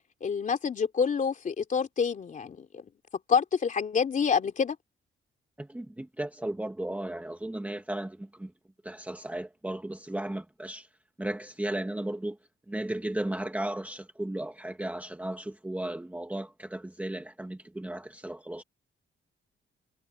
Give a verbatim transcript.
المسج كله في إطار تاني يعني، فكّرت في الحاجات دي قبل كده؟ أكيد دي بتحصل برضه آه، يعني أظن إن هي فعلًا دي ممكن بتكون بتحصل ساعات برضه، بس الواحد ما بيبقاش مركّز فيها، لإن أنا برضه نادر جدًا ما هارجع أقرا الchat كله أو حاجة عشان أشوف هو الموضوع اتكتب إزاي، لإن إحنا بنكتب ونبعت رسالة وخلاص.